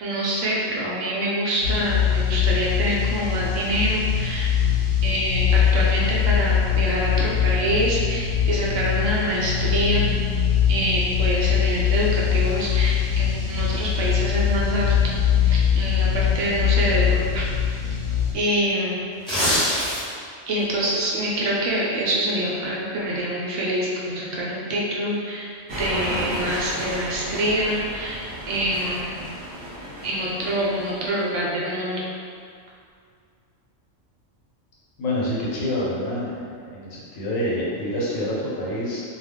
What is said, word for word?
No sé, pero a mí me gusta, me gustaría tener como más dinero eh, actualmente para viajar a otro país y sacar una maestría. Eh, pues el nivel educativos en otros países es más alto, en la parte, no sé, de Europa. Y, y entonces me creo que eso sería algo que me haría muy feliz, como sacar un título de, mas- de maestría en, en otro, en otro lugar del mundo. Bueno, sí, qué chiva, ¿verdad? En el sentido de, de ir a estudiar a otro país.